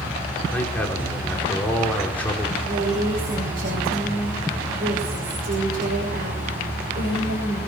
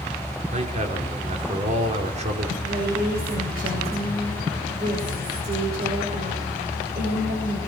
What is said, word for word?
Hi Kevin, after all our trouble. Ladies and gentlemen, this is D J in